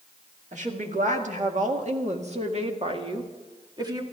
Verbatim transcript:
I should be glad to have all England surveyed by you, if you